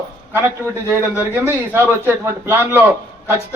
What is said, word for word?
Connectivity చేయడం జరిగింది. ఈసారి వచ్చేటువంటి ప్లాన్ లో ఖచ్చితంగా